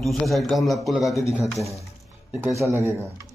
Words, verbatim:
दूसरे साइड का हम आपको लगा के दिखाते हैं ये कैसा लगेगा।